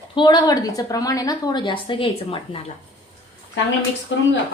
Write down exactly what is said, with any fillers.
थोडं हळदीचं प्रमाण आहे ना थोडं जास्त घ्यायचं मटणाला. चांगलं मिक्स करून घेऊ.